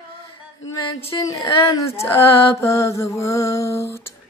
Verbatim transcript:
Mention on the top of the world.